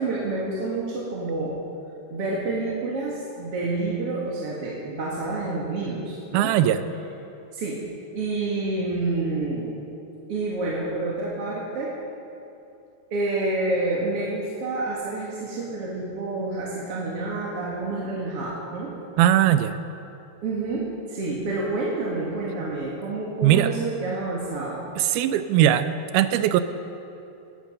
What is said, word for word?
Me me gusta mucho como ver películas del libro, o sea, de basadas en los libros, ¿no? Ah, ya. Sí, y, mm, y bueno, por otra parte, eh, me gusta hacer ejercicio, pero tipo así caminata, algo más relajado, ¿no? Ah, ya. Ujú, sí, pero cuéntame, cuéntame, ¿cómo cómo Mira, dices que has avanzado? sí, pe- mira, antes de